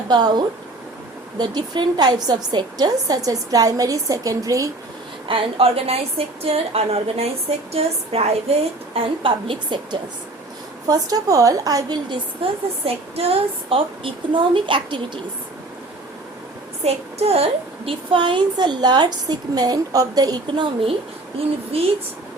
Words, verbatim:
about the different types of sectors such as primary, secondary and organized sector, unorganized sectors, private and public sectors. First of all, I will discuss the sectors of economic activities. Sector defines a large segment of the economy in which